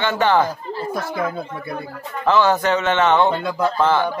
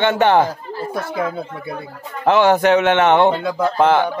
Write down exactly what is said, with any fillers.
Ganda. Ito si Arnold magaling. Ako, sasayaw lang ako. Panlaba, pa,